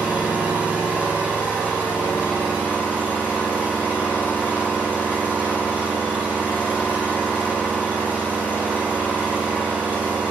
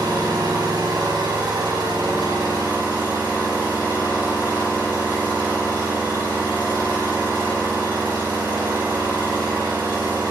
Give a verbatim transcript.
(no speech)